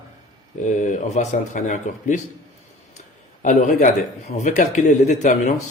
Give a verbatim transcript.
Euh, on va s'entraîner encore plus. Alors regardez, on veut calculer les déterminants